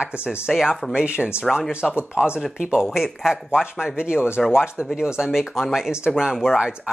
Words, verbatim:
practices, say affirmations, surround yourself with positive people. Hey, heck, watch my videos or watch the videos I make on my Instagram where I